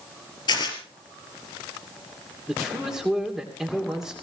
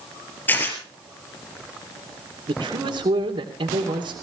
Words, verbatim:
The truest word that ever was